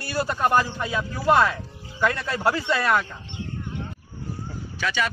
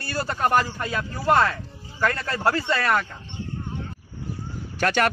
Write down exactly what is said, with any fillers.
ईदों तक आवाज उठाई, आप युवा है, कहीं ना कहीं भविष्य है यहाँ का। चाचा